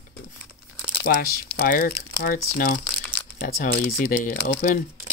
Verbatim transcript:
flash fire cards. No, that's how easy they open.